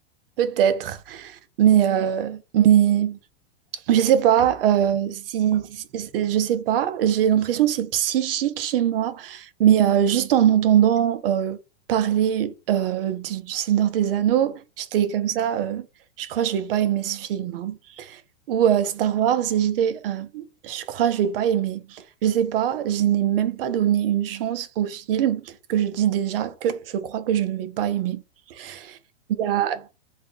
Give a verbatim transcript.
peut-être. Mais, euh, mais je sais pas, euh, si, si- je sais pas, j'ai l'impression que c'est psychique chez moi, mais euh, juste en entendant euh, parler euh, du, du Seigneur des Anneaux, j'étais comme ça, euh, je crois que je vais pas aimer ce film, hein. Ou euh, Star Wars, et j'étais, euh, je crois que je vais pas aimer. Je sais pas, je n'ai même pas donné une chance au film, parce que je dis déjà que je crois que je ne vais pas aimer. Il y a...